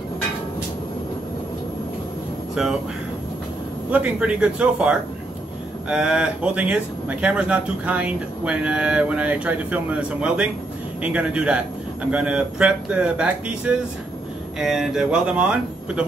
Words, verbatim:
So, looking pretty good so far. Uh, whole thing is, my camera's not too kind when uh, when I try to film uh, some welding. Ain't gonna do that. I'm gonna prep the back pieces and uh, weld them on. Put the